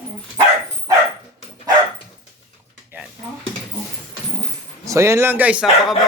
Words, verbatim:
Yan. So yan lang guys, napaka